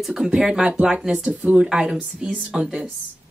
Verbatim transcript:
to compare my blackness to food items feast on this.